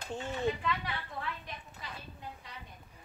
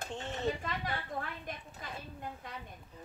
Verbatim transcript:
Nagkain na ako ha, hindi ako kain ng kanin.